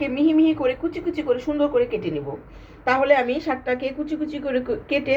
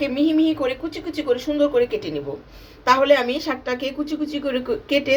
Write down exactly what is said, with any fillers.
মিহি মিহি করে কুচি কুচি করে সুন্দর করে কেটে নেব। তাহলে আমি শাকটাকে কুচি কুচি করে কেটে